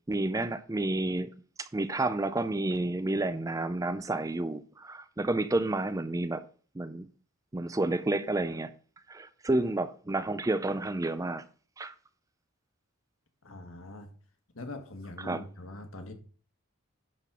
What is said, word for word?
มีแม่น้ำมีมีถ้ำแล้วก็มีมีแหล่งน้ำน้ำใสอยู่แล้วก็มีต้นไม้เหมือนมีแบบเหมือนเหมือนสวนเล็กๆอะไรอย่างเงี้ยซึ่งแบบนักท่องเที่ยวก็ค่อนข้างเยอะมากอ่าแล้วแบบผมอยากรู้ครับเหมือนกันว่าตอนที่